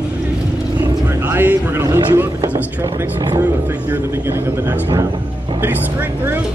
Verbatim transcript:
All right, I eight, we're gonna hold you up because this truck makes it through. I think you're in the beginning of the next round. Did he sprint through?